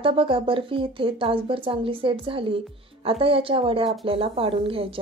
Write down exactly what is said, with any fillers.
आता बघा बर्फी इथे तासभर चांगली सेट झाली। आता याच्या वड्या आपल्याला पाडून घ्यायच्या।